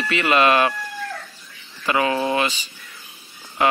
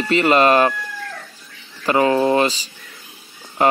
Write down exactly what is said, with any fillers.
pilek, terus